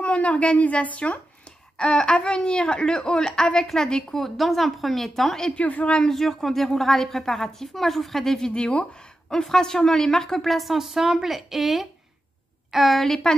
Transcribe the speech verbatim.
mon organisation, euh, à venir le haul avec la déco dans un premier temps. Et puis au fur et à mesure qu'on déroulera les préparatifs, moi je vous ferai des vidéos. On fera sûrement les marque-places ensemble et euh, les panneaux.